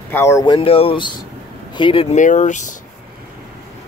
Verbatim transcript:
power windows, heated mirrors,